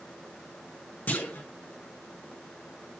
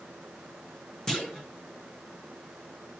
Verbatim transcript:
(no speech)